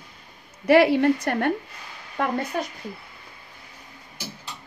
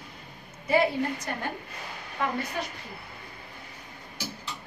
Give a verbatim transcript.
دائما الثمن باغ ميساج بري.